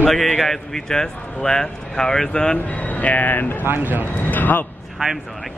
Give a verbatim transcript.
Okay guys, we just left Power Zone and Time Zone. Oh, Time Zone. I